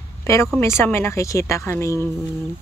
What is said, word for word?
Pero kung minsan may nakikita kaming